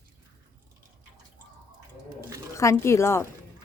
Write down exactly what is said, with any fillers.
คั้นกี่รอบ